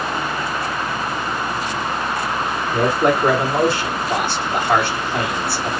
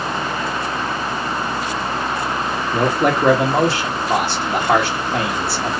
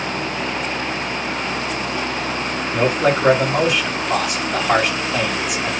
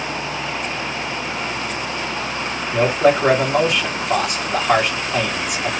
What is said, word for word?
No flicker of emotion lost in the harsh plains of